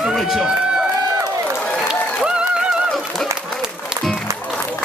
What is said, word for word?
Rachel.